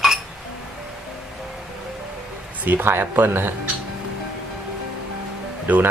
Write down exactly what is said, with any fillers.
สีพายแอปเปิลนะฮะดูนะ